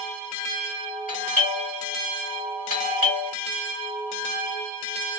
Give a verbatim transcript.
(no speech)